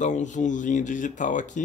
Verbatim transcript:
dar um zoomzinho digital aqui.